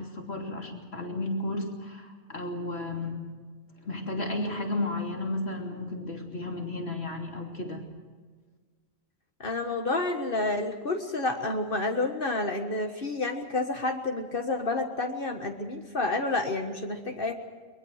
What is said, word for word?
السفر عشان تتعلمي الكورس، او آم، محتاجة اي حاجة معينة مثلا ممكن تاخديها من هنا يعني او كده؟ انا موضوع ال- الكورس، لا هما قالوا لنا لان في يعني كذا حد من كذا بلد تانية مقدمين، فقالوا لا يعني مش هنحتاج اي